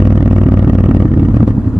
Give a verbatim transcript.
(no speech)